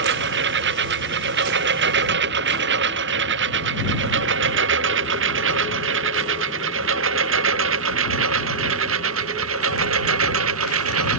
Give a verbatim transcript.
(no speech)